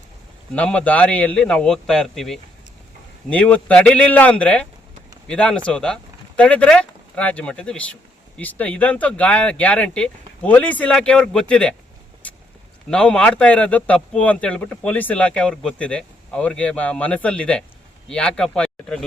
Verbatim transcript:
ನಮ್ಮ ದಾರಿಯಲ್ಲಿ ನಾವು ಹೋಗ್ತಾ ಇರ್ತೀವಿ. ನೀವು ತಡಿಲಿಲ್ಲ ಅಂದರೆ ವಿಧಾನಸೌಧ, ತಡೆದ್ರೆ ರಾಜ್ಯ ಮಟ್ಟದ ವಿಶ್ವ. ಇಷ್ಟ ಇದಂತೂ ಗ್ಯಾರಂಟಿ. ಪೊಲೀಸ್ ಇಲಾಖೆಯವ್ರಿಗೆ ಗೊತ್ತಿದೆ ನಾವು ಮಾಡ್ತಾ ಇರೋದು ತಪ್ಪು ಅಂತ ಹೇಳ್ಬಿಟ್ಟು. ಪೊಲೀಸ್ ಇಲಾಖೆ ಅವ್ರಿಗೆ ಗೊತ್ತಿದೆ, ಅವ್ರಿಗೆ ಮನಸ್ಸಲ್ಲಿದೆ ಯಾಕಪ್ಪ